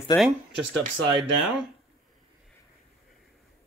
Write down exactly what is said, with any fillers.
thing, just upside down.